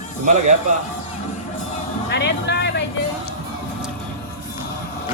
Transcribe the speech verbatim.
तुम्हाला घ्या पा. अरे तुला काय पाहिजे?